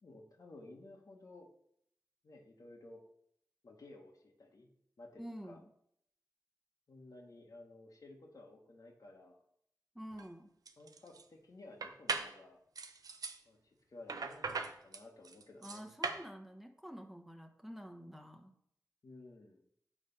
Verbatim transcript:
もう多分犬ほど、ね、いろいろ、ま、芸を教えたり、待てとか、うん。そんなにあの、教えることは多くないから、うん。感覚的には猫の方が、まあ、しつけは楽なんじゃないかなと思うけどね。ああ、そうなんだ。猫の方が楽なんだ。うん。